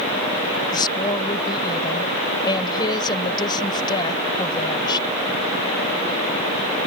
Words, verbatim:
The score would be even, and his and the Distance death have vanished.